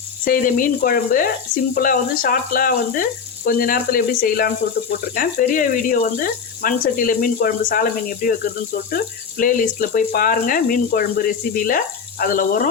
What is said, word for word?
செய்த மீன் குழம்பு சிம்பிளாக வந்து ஷார்ட்லாம் வந்து கொஞ்ச நேரத்தில் எப்படி செய்யலான்னு சொல்லிட்டு போட்டிருக்கேன். பெரிய வீடியோ வந்து மண் சட்டியில் மீன் குழம்பு சாலை மீன் எப்படி வைக்கிறதுன்னு சொல்லிட்டு ப்ளேலிஸ்ட்டில் போய் பாருங்கள். மீன் குழம்பு ரெசிபியில் அதில் வரும்.